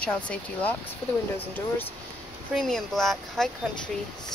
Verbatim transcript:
Child safety locks for the windows and doors. Premium black, high country.